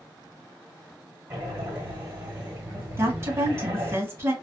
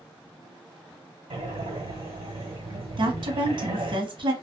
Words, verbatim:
Doctor Benton says play.